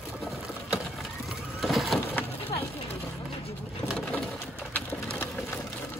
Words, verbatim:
Vai,